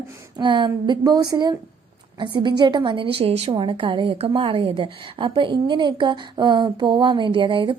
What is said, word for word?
Big ബോസിൽ സിബിൻ ചേട്ടൻ വന്നതിന് ശേഷമാണ് കളിയൊക്കെ മാറിയത്. അപ്പം ഇങ്ങനെയൊക്കെ പോവാൻ വേണ്ടി, അതായത്